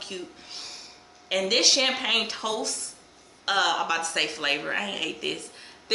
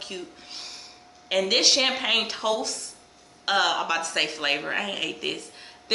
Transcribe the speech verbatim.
cute. And this champagne toast, uh, I'm about to say flavor. I ain't ate this.